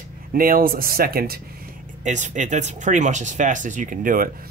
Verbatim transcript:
nails a second. Is it, that's pretty much as fast as you can do it.